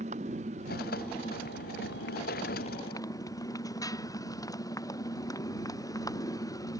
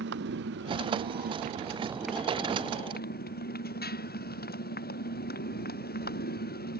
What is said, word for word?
(no speech)